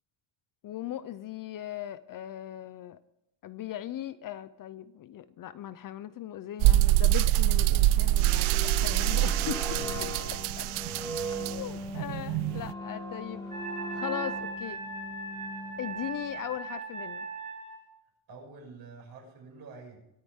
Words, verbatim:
ومؤذي. آه، بيعي آه، طيب ي- لا، ما الحيوانات المؤذية يعني ده بدء من الإنسان إنها تبقى حيوان. آه، لا. آه، طيب خلاص أوكي، اديني أول حرف منه. أول حرف منه عين.